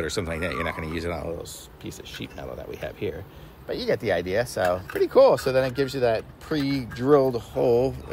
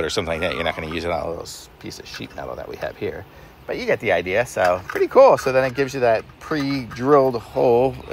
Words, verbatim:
or something like that, you're not going to use it on a little piece of sheet metal that we have here. But you get the idea. So pretty cool. So then it gives you that pre-drilled hole